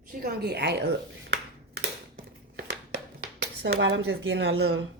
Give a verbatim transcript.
She gonna get ate up. So while I'm just getting a little